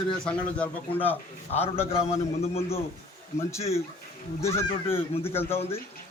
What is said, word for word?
సంఘటన జరపకుండా ఆరుడ గ్రామాన్ని ముందు ముందు మంచి ఉద్దేశంతో ముందుకెళ్తా ఉంది.